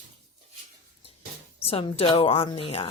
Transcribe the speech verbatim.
some dough on the uh,